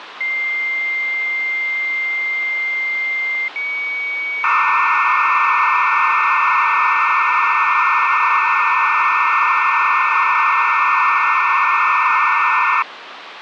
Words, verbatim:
(no speech)